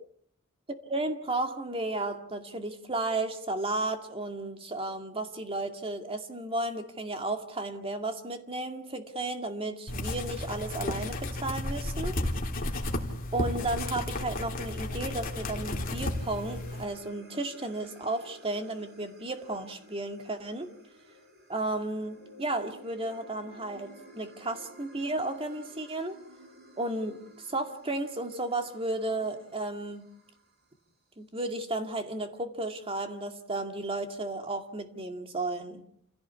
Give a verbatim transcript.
Für Grillen brauchen wir ja natürlich Fleisch, Salat und ähm, was die Leute essen wollen. Wir können ja aufteilen, wer was mitnehmen für Grillen, damit wir nicht alles alleine bezahlen müssen. Und dann habe ich halt noch eine Idee, dass wir dann Bierpong, also ein Tischtennis aufstellen, damit wir Bierpong spielen können. Ähm, ja, ich würde dann halt eine Kastenbier organisieren und Softdrinks und sowas würde, ähm, würde ich dann halt in der Gruppe schreiben, dass dann die Leute auch mitnehmen sollen.